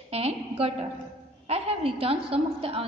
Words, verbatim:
and gutter. I have written some of the answers